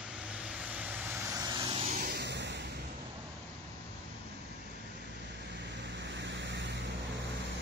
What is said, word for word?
(no speech)